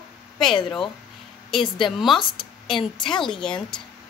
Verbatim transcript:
Pedro is the most intelligent